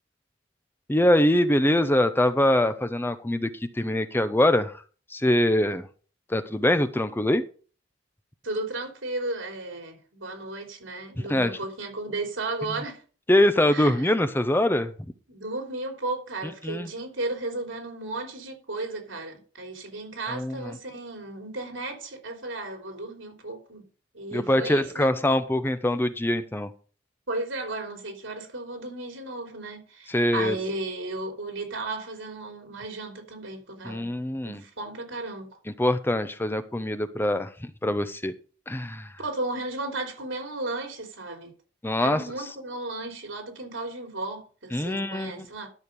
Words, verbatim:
E aí, beleza? Tava fazendo uma comida aqui, terminei aqui agora. Você tá tudo bem? Tudo tranquilo aí? Tudo tranquilo, é, boa noite, né? Dormi É, um pouquinho, acordei só agora. que isso, tava dormindo nessas horas? Dormi um pouco, cara. Fiquei o Uh-uh. dia inteiro resolvendo um monte de coisa, cara. Aí cheguei em casa, tava Ah, sem internet. Aí eu falei, ah, eu vou dormir um pouco. E deu pra te foi isso. descansar um pouco então do dia, então. Pois é, agora não sei que horas que eu vou dormir de novo, né? Você. Aí o, o Li tá lá fazendo uma janta também, porque eu tava com Hum, fome pra caramba. importante fazer a comida pra, pra você. Pô, tô morrendo de vontade de comer um lanche, sabe? Quero Nossa. muito comer um lanche lá do quintal de vó. Você Hum, conhece lá?